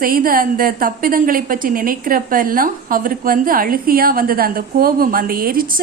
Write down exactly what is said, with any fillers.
செய்த அந்த தப்பிதங்களை பற்றி நினைக்கிறப்ப எல்லாம் அவருக்கு வந்து அழுகையா வந்தது, அந்த கோபம், அந்த எரிச்சல்